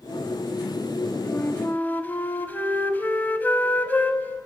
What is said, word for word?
(no speech)